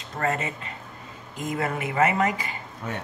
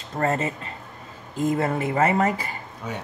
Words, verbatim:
Spread it evenly, right, Mike? Oh, yeah.